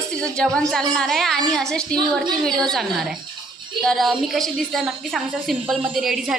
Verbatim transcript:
तिचं जेवण चालणार आहे आणि असेच टी व्हीवरती व्हिडिओ चालणार आहे. तर मी कशी दिसते नक्की सांगते. सिम्पलमध्ये रेडी झाली.